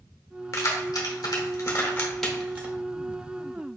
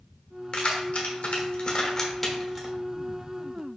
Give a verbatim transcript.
(no speech)